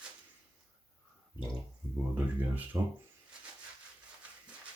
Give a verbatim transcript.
bo było dość gęsto.